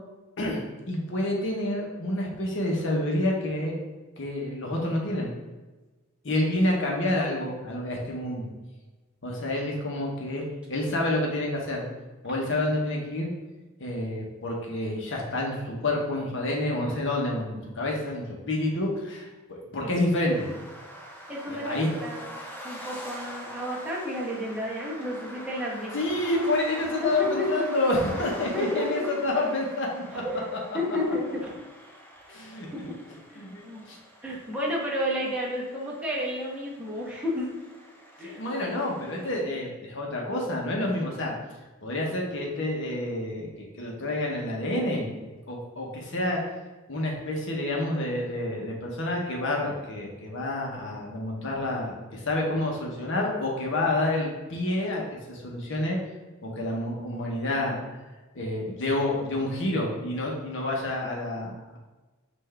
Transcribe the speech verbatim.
y puede tener una especie de sabiduría que que los otros no tienen. Y él viene a cambiar algo al a este mundo. O sea, él es como que él sabe lo que tiene que hacer, o él sabe dónde tiene que ir, eh, porque ya está en su cuerpo, en su A D N, o no sé dónde, o en su cabeza, en su espíritu, po porque es diferente. Eso me Ahí recuerda un poco a Avatar y la leyenda de Aang, no sé si te la has visto. Sí, por en eso estaba pensando. En eso estaba pensando. Bueno, pero la idea no es como caer en lo mismo. Bueno, no, pero este, eh, es otra cosa, no es lo mismo. O sea, podría ser que este, eh, que que lo traigan en el A D N, o o que sea una especie, digamos, de de de persona que va a que que va a demostrar la que sabe cómo solucionar, o que va a dar el pie a que se solucione, o que la huma humanidad, eh, dé o dé un giro y no y no vaya a la